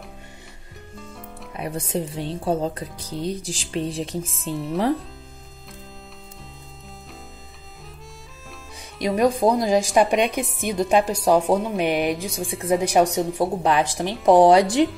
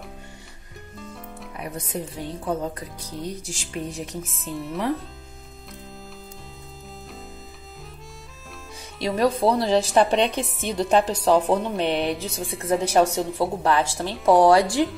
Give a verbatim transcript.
Aí você vem, coloca aqui, despeja aqui em cima. E o meu forno já está pré-aquecido, tá, pessoal? Forno médio. Se você quiser deixar o seu no fogo baixo, também pode.